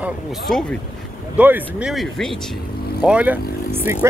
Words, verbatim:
O S U V dois mil e vinte, olha, cinquenta